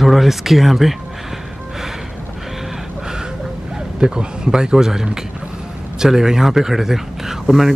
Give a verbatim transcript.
थोड़ा रिस्की है यहाँ पे। देखो बाइक हो जा रही है उनकी, चलेगा। यहाँ पे खड़े थे और मैंने